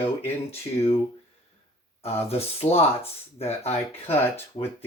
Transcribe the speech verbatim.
go into uh, the slots that I cut with the